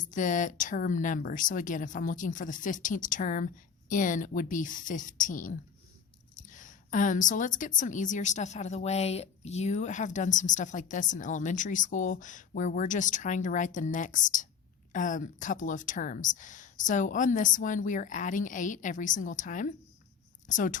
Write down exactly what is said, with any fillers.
the term number. So again, if I'm looking for the fifteenth term, N would be fifteen. Um, so let's get some easier stuff out of the way. You have done some stuff like this in elementary school where we're just trying to write the next um, couple of terms. So on this one, we are adding eight every single time. So